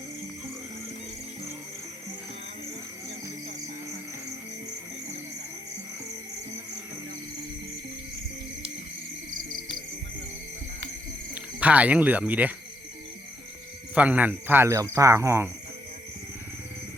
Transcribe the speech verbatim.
ผ้ายังเหลื่อมอยู่เด้ฟังนั่นผ้าเหลื่อมผ้าห้อง